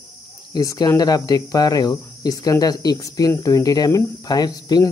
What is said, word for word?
इसके अंदर आप देख पा रहे हो, इसके अंदर एक spin twenty diamond, five spin